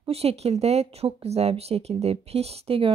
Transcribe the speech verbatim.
Bu şekilde çok güzel bir şekilde pişti.